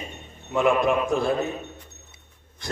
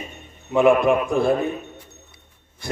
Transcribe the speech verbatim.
मला प्राप्त झाली.